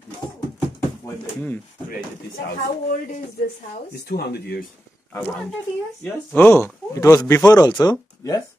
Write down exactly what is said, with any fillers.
when they mm. created this like house. How old is this house? It's two hundred years. two hundred years? Yes. Oh, it was before also? Yes.